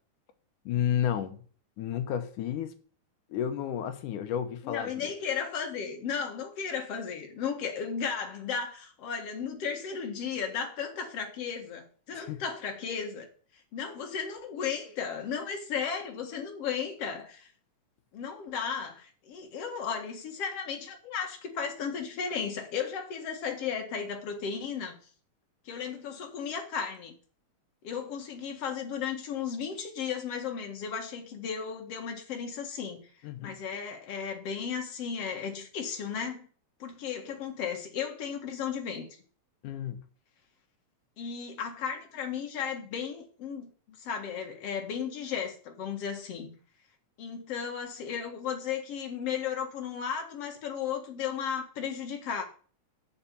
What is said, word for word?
Não, nunca fiz. Eu não, assim, eu já ouvi Não, falar e nem disso. queira fazer. Não, não queira fazer. Não que... Gabi, dá. Olha, no terceiro dia dá tanta fraqueza, tanta fraqueza. Não, você não aguenta. Não é sério, você não aguenta. Não dá. E eu, olha, sinceramente, eu nem acho que faz tanta diferença. Eu já fiz essa dieta aí da proteína, que eu lembro que eu só comia carne. Eu consegui fazer durante uns vinte dias, mais ou menos. Eu achei que deu, deu uma diferença sim. Uhum. Mas é, é bem assim, é, é difícil, né? Porque o que acontece? Eu tenho prisão de ventre. Hum, E a carne, para mim, já é bem, hum, sabe, é, é bem digesta, vamos dizer assim. Então, assim, eu vou dizer que melhorou por um lado, mas pelo outro deu uma prejudicada.